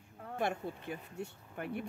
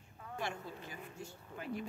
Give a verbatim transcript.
Воркутке. Здесь погиб.